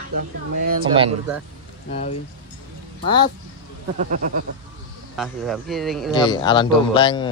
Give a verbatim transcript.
Semen. Semen. Nah, Mas. Ah, kiring. Alan Dompleng.